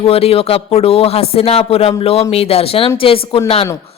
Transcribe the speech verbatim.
ఓరి ఒకప్పుడు హస్తినాపురంలో మీ దర్శనం చేసుకున్నాను.